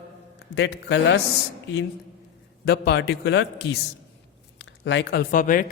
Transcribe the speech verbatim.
that colors in the particular keys like alphabet,